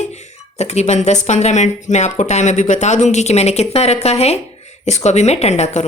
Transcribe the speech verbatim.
तकरीबन दस पंद्रह मिनट मैं आपको टाइम अभी बता दूंगी कि मैंने कितना रखा है। इसको अभी मैं ठंडा करूँ।